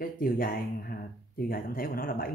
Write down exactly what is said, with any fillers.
cái chiều dài chiều dài tổng thể của nó là bảy